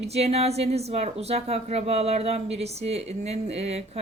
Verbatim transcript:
Bir cenazeniz var. Uzak akrabalardan birisinin e,